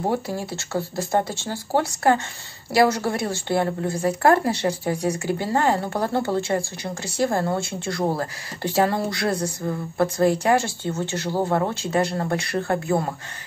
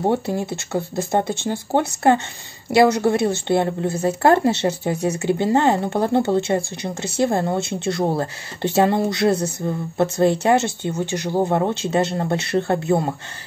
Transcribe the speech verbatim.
Вот и ниточка достаточно скользкая. Я уже говорила, что я люблю вязать картной шерстью, а здесь гребенная, но полотно получается очень красивое, но очень тяжелое. То есть оно уже за, под своей тяжестью, его тяжело ворочать даже на больших объемах.